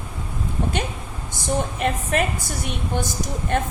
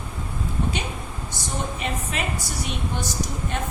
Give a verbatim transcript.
Okay, so fx is equals to f